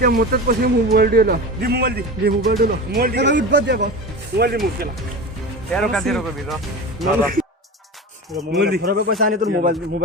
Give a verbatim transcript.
Mutat pas ni mobile dia lah. Di mobile di. Di mobile dia lah. Mobile dia. Kalau utbat dia kau. Mobile di mobile lah. Terus kan terus kau bilang. Mobile di. Berapa paisa ni tu mobile mobile.